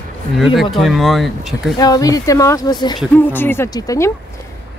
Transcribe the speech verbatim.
Vidite moj, čekaj. Evo vidite, malo smo se mučili sa čitanjem.